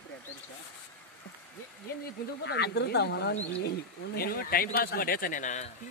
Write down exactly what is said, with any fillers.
ಏನು ಗುಂಡು ಬದ ಅದ್ರತ ಮನವನಿಗೆ ಏನು ಟೈಮ್ ಪಾಸ್ ಮಾಡೇತಾನೆ ನಾ